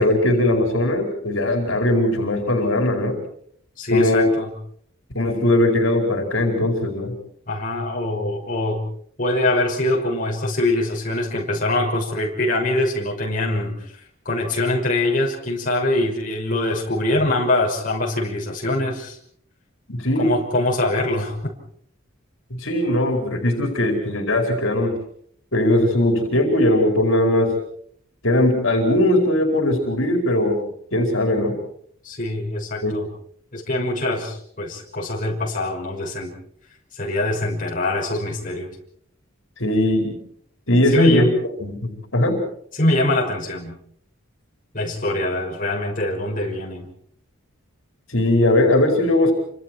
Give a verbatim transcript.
pero que es del Amazonas, pues ya abre mucho más panorama, ¿no? Sí, ¿Cómo, exacto. cómo pudo haber llegado para acá entonces, ¿no? Ajá, o, o puede haber sido como estas civilizaciones que empezaron a construir pirámides y no tenían conexión entre ellas, quién sabe, y, y lo descubrieron ambas, ambas civilizaciones. Sí, ¿Cómo, cómo saberlo? sí, no, registros que pues, ya se quedaron perdidos hace mucho tiempo y a lo mejor nada más quedan algunos todavía por descubrir, pero quién sabe, ¿no? Sí, exacto. Es que hay muchas, pues, cosas del pasado, ¿no? Desen- sería desenterrar esos misterios. Sí, sí, Sí eso me, y yo. ll- Ajá. sí me llama la atención la historia, de realmente de dónde vienen. Sí, a ver, a ver si luego